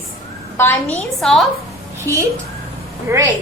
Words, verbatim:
by means of heat rays.